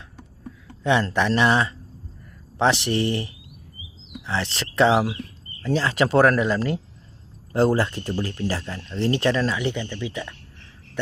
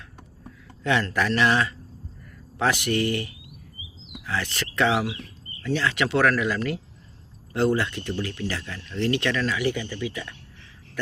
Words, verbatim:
kan, tanah, pasir, ha, sekam, banyak campuran dalam ni, barulah kita boleh pindahkan. Hari ni cara nak alihkan tapi tak